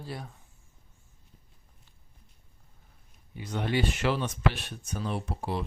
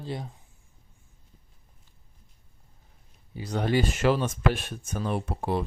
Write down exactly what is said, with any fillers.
І взагалі, що в нас пишеться на упаковці?